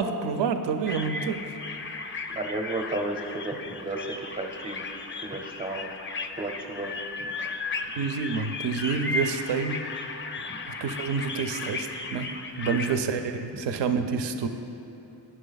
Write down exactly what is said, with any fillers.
provar também, é muito tempo. Ah, eu vou talvez depois aprender a ficar aqui e versão coletiva. Tens de ir, mano. Tens de ir, ver se tem. Depois fazemos o taste test, né? Vamos ver se é, se é realmente isso tudo.